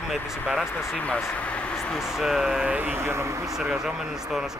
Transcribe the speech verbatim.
Με τη συμπαράστασή μας στους ε, υγειονομικούς εργαζόμενους στο νοσοκομείο.